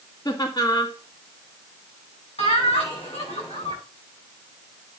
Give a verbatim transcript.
(no speech)